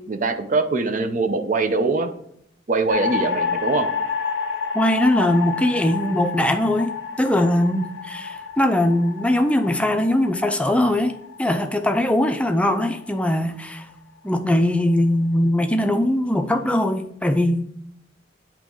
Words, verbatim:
người ta cũng rất khuyên là nên mua bột whey để uống á. Whey whey là gì vậy mày mày đúng không? Quay nó là một cái dạng bột đạm thôi, tức là nó là nó giống như mày pha nó giống như mày pha sữa thôi ấy. Thế là tao thấy uống thì khá là ngon ấy, nhưng mà một ngày thì mày chỉ nên uống một cốc đó thôi, tại vì